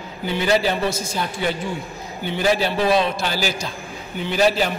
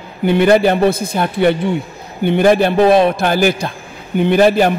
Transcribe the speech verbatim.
ni miradi ambayo sisi hatuyajui, ni miradi ambayo wao wataleta, ni miradi ambayo